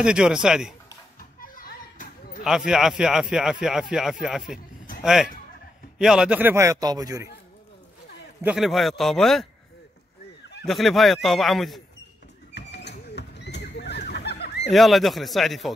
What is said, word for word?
يا جوري سعدي. عافية عافية عافية عافية عافية عافية عافية. ايه يلا دخلي بهاي الطابة جوري. دخلي بهاي الطابة. دخلي بهاي الطابة عمود. يلا دخلي صعدي فوق.